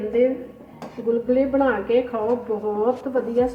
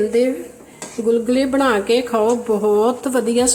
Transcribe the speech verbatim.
ਦੇ ਗੁਲਗੁਲੇ ਬਣਾ ਕੇ ਖਾਓ, ਬਹੁਤ ਵਧੀਆ